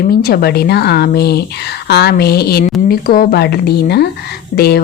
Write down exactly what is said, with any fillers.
నియమించబడిన ఆమె ఆమె ఎన్నుకోబడిన దేవ